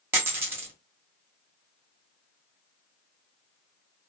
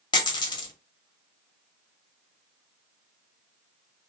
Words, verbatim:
(no speech)